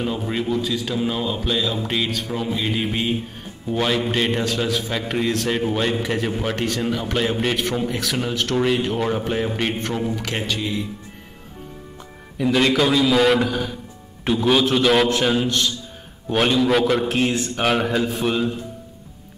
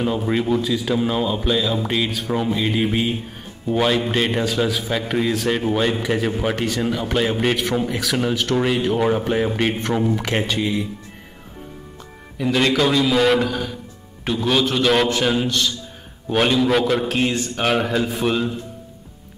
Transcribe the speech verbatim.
of reboot system. Now apply updates from A D B, wipe data slash factory reset, wipe cache partition, apply updates from external storage or apply update from cache. In the recovery mode, to go through the options, volume broker keys are helpful.